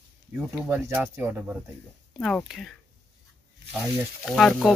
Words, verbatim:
YouTube ಅಲ್ಲಿ ಜಾಸ್ತಿ order ಬರುತ್ತೆ ಇದು. ಓಕೆ. ಹೈಯೆಸ್ಟ್